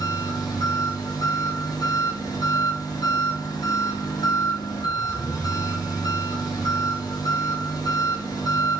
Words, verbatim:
(no speech)